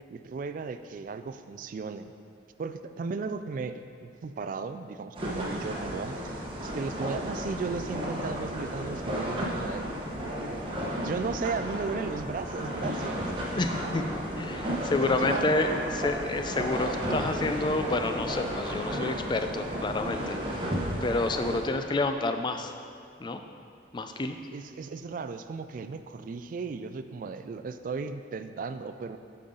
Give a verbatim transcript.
y ruega de que algo funcione. Porque t- también algo que me he comparado, digamos, con lo que yo hago, es que les como, ah, sí, yo los he intentado explicar los problemas. Yo no sé, a mí me duelen los brazos, casi. Seguramente, se- eh, seguro tú estás haciendo, bueno, no sé, pues yo no soy experto, claramente, pero seguro tienes que levantar más, ¿no? Más kilos. Es, es, es raro, es como que él me corrige y yo soy como de, lo estoy intentando, pero